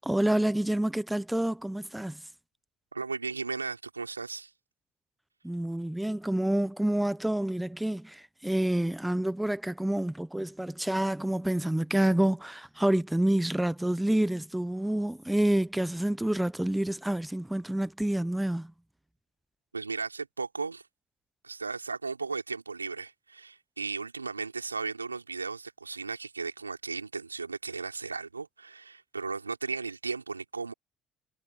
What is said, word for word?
Hola, hola Guillermo, ¿qué tal todo? ¿Cómo estás? Hola, muy bien, Jimena. ¿Tú cómo estás? Muy bien, ¿cómo, cómo va todo? Mira que eh, ando por acá como un poco desparchada, como pensando qué hago ahorita en mis ratos libres. ¿Tú eh, qué haces en tus ratos libres? A ver si encuentro una actividad nueva. Pues mira, hace poco estaba, estaba con un poco de tiempo libre y últimamente estaba viendo unos videos de cocina que quedé con aquella intención de querer hacer algo, pero no, no tenía ni el tiempo ni cómo.